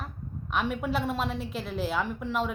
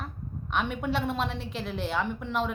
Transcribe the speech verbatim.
आम्ही पण लग्न मनाने केलेले आहे, आम्ही पण नवऱ्या